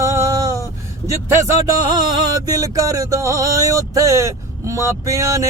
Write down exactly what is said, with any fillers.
ਜਿੱਥੇ ਸਾਡਾ ਦਿਲ ਕਰਦਾ ਉੱਥੇ ਮਾਪਿਆਂ ਨੇ